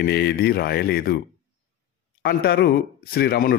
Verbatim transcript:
నేనేది రాయలేదు అంటారు శ్రీ రమణులు.